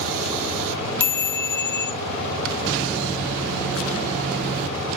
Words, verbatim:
(no speech)